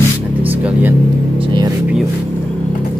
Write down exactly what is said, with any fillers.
nanti sekalian saya review.